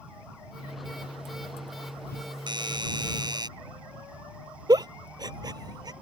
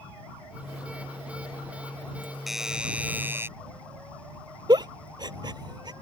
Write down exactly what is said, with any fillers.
(no speech)